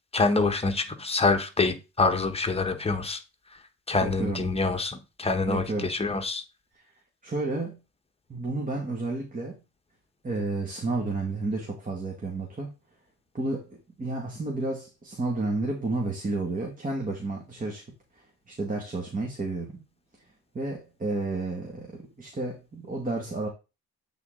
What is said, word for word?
Kendi başına çıkıp self date tarzı bir şeyler yapıyor musun? Kendini Yapıyorum. dinliyor musun? Kendine vakit Yapıyorum. geçiriyor musun? Şöyle, bunu ben özellikle e, sınav dönemlerinde çok fazla yapıyorum Batu. Bu da yani aslında biraz sınav dönemleri buna vesile oluyor. Kendi başıma dışarı çıkıp işte ders çalışmayı seviyorum. Ve e, işte o ders